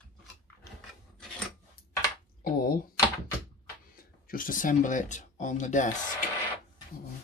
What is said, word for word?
or just assemble it on the desk.